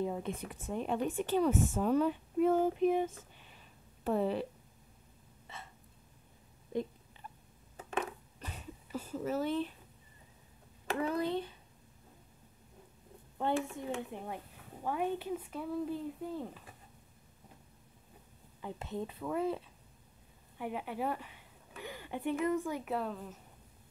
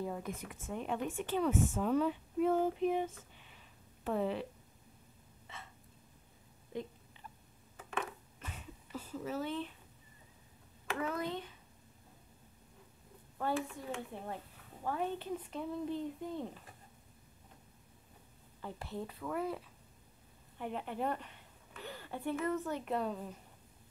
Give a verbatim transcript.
I guess you could say. At least it came with some real L P S, but like, really, really, why is this even a thing? Like, why can scamming be a thing? I paid for it. I, I don't. I think it was like um